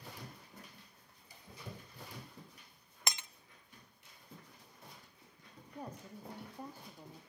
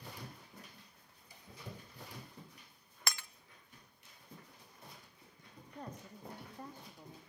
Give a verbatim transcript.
Good, what is that fashionable?